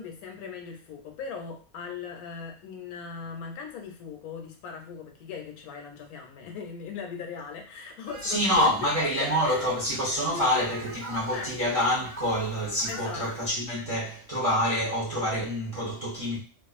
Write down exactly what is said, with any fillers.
è sempre meglio il fuoco, però al, eh, in uh, mancanza di fuoco, di sparafuoco, perché chi è che ce l'ha i lanciafiamme nella vita reale? Sì, no, magari le molotov si possono fare perché tipo una bottiglia d'alcol si può tra- Esatto. facilmente trovare o trovare un prodotto chimico